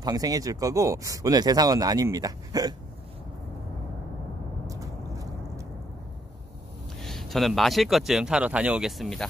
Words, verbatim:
방생해 줄 거고 오늘 대상어는 아닙니다. 저는 마실 것 좀 사러 다녀오겠습니다.